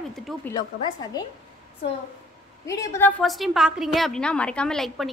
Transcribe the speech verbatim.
with two pillow covers again. So video if you first time பார்க்கறீங்க அப்படினா மறக்காம like பண்ணி